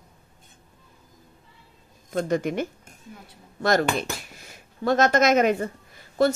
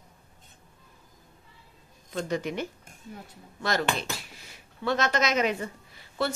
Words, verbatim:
पद्धतीने मारून घ्यायची. मग आता काय करायचं, कोण